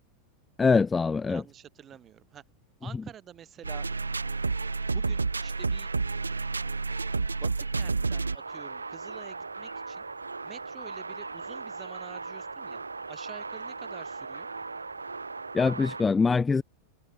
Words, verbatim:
Evet abi, evet. Yanlış hatırlamıyorum. Heh. Ankara'da mesela bugün işte bir Batı kentten atıyorum Kızılay'a gitmek için metro ile bile uzun bir zaman harcıyorsun ya. Aşağı yukarı ne kadar sürüyor? Yaklaşık olarak merkez